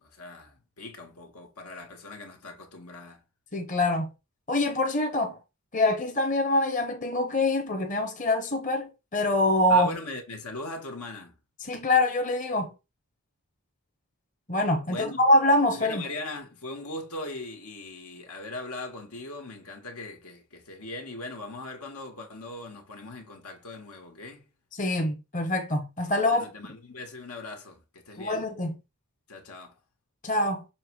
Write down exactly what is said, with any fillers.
O sea, pica un poco para la persona que no está acostumbrada. Sí, claro. Oye, por cierto, que aquí está mi hermana, ya me tengo que ir porque tenemos que ir al súper, Ah, bueno, pero me, me saludas a tu hermana. sí, claro, yo le digo. Bueno, entonces Bueno, no hablamos, bueno, Feli. Mariana, fue un gusto y, y haber hablado contigo. Me encanta que, que- que estés bien y bueno, vamos a ver cuando, cuando nos ponemos en contacto de nuevo, ¿ok? Sí, perfecto. Hasta Bueno, luego. te mando un beso y un abrazo. Que estés bien. Igualmente. Chao, chao. Chao.